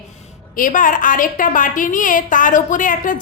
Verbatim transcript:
এবার আরেকটা বাটি নিয়ে তার উপরে একটা